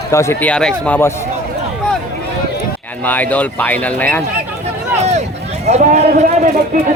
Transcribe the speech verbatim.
So si T R X mga boss. Yan mga idol, final na yan.